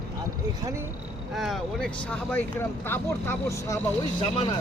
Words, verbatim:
আর এখানে অনেক সাহাবা ইকরাম তাবর তাবর সাহাবা ওই জামানা